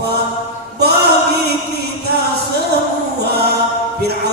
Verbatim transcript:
bagi kita semua.